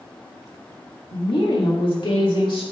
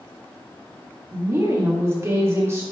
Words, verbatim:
Miriam was gazing